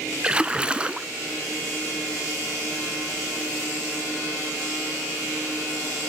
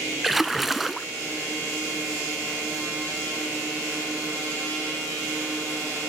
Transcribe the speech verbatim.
(no speech)